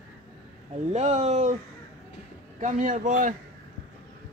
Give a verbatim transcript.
Hello. Come here, boy.